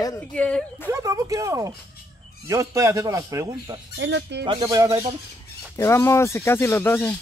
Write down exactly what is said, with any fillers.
¿Quién? Yo no, porque yo, yo estoy haciendo las preguntas. Él lo tiene. ¿Cuánto tiempo llevas ahí, papi? Llevamos casi los doce.